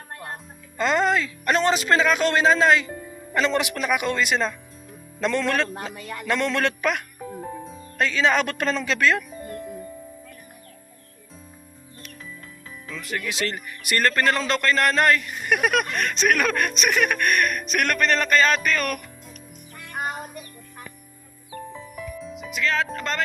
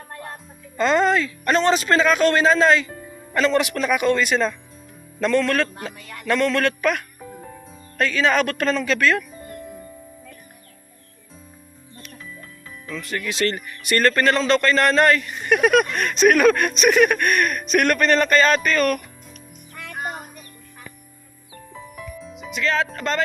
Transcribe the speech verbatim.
Ay, anong oras po nakaka-uwi, nanay? Anong oras po nakaka-uwi sila? Namumulot, na, namumulot pa? Ay, inaabot pala ng gabi yun? Sige, sil silupin na lang daw kay nanay. Silu sil silupin na lang kay ate, oh. Sige, at bye-bye.